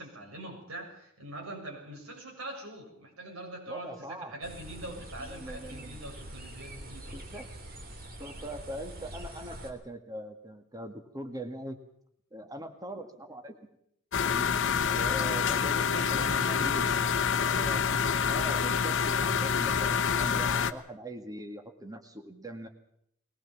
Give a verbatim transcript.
متعلمه وبتاع. النهارده انت مش ست شهور، ثلاث شهور محتاج النهارده تقعد تذاكر حاجات جديده وتتعلم حاجات جديده وتتعلم. فانت انا انا ك ك ك كدكتور جامعي انا بطالب السلام عليكم. واحد عايز يحط نفسه قدامنا